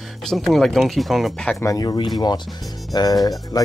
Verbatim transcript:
For something like Donkey Kong and Pac-Man, you really want uh, like